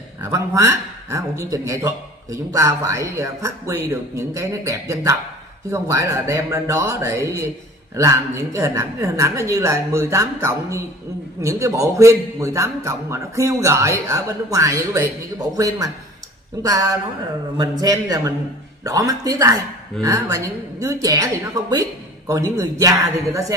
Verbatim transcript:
à, văn hóa, à, một chương trình nghệ thuật thì chúng ta phải phát huy được những cái nét đẹp dân tộc, chứ không phải là đem lên đó để làm những cái hình ảnh hình ảnh nó như là mười tám cộng, như những cái bộ phim mười tám cộng mà nó khiêu gợi ở bên nước ngoài vậy quý vị. Những cái bộ phim mà chúng ta nói là mình xem là mình đỏ mắt tía tai, ừ. à, và những đứa trẻ thì nó không biết, còn những người già thì người ta xem